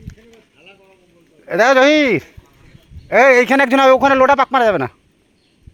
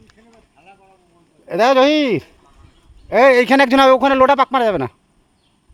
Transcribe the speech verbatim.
এটা জহির, এই এইখানে একজন, ওখানে লোটা পাক মারা যাবে না।